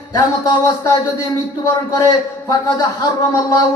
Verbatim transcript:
এমত অবস্থায় যদি মৃত্যুবরণ করে ফাকাদ হারামাল্লাহু